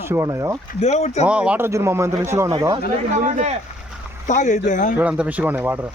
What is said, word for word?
ఫ్రెష్గా ఉన్నాయో వాటర్ చూడు మమ్మ ఎంత ఫ్రెష్గా ఉన్నదో చూడు అంత ఫ్రెష్గా ఉన్నాయి వాటర్